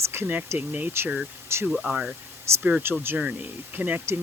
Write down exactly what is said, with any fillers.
connecting nature to our spiritual journey, connecting